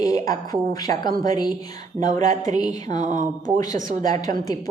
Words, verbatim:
એ આખું શાકંભરી નવરાત્રિ પોષ સુદ આઠમથી